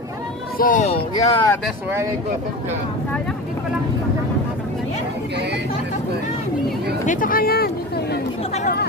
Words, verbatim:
So, yeah, that's very good. Okay, that's good. Dito kaya, dito yan. Dito kayo.